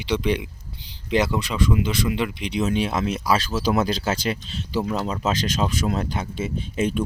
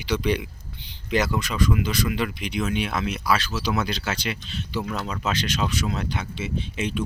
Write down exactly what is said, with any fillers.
তো এরকম সব সুন্দর সুন্দর ভিডিও নিয়ে আমি আসবো তোমাদের কাছে। তোমরা আমার পাশে সব সময় থাকবে এইটুকু